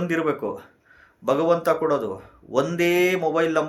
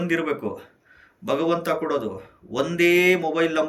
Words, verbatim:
ಒಂದಿರಬೇಕು ಭಗವಂತ ಕೊಡೋದು ಒಂದೇ ಮೊಬೈಲ್ ನಂಬರ್